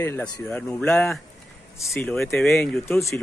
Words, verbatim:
En la ciudad nublada, Siloé T V en YouTube.